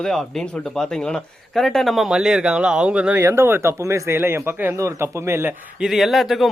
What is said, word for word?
அப்படின்னு சொல்லிட்டு பார்த்தீங்கன்னா கரெக்டாக நம்ம மல்லி இருக்காங்களோ அவங்க எந்த ஒரு தப்புமே செய்யலை, என் பக்கம் எந்த ஒரு தப்புமே இல்லை. இது எல்லாத்துக்கும்